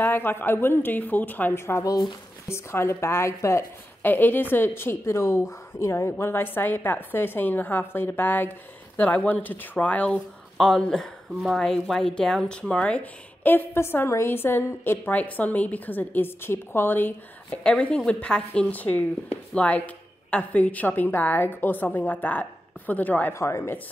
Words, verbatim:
bag. Like, I wouldn't do full-time travel this kind of bag, but it is a cheap little, you know, what did I say, about thirteen and a half litre bag that I wanted to trial on my way down tomorrow. If for some reason it breaks on me because it is cheap quality, everything would pack into like a food shopping bag or something like that for the drive home. It's